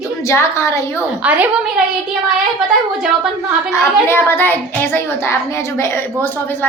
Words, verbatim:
तुम जा कहाँ रही हो? अरे वो मेरा एटीएम आया है, पता है वो जब अपन वहाँ पे नहीं गए अपने यहाँ, पता है ऐसा ही होता है अपने यहाँ जो पोस्ट ऑफिस